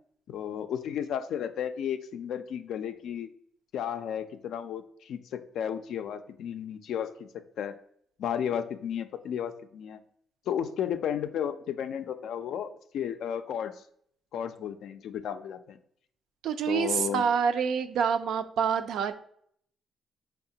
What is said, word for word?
तो उसी के हिसाब से रहता है कि एक सिंगर की गले की क्या है, कितना वो खींच सकता है, ऊंची आवाज कितनी, नीची आवाज खींच सकता है, भारी आवाज कितनी है, पतली आवाज कितनी है। तो उसके डिपेंड पे डिपेंडेंट होता है वो स्केल, कॉर्ड्स कॉर्ड्स बोलते हैं जो गिटार बजाते हैं। तो जो ये तो सा रे गा मा पा धा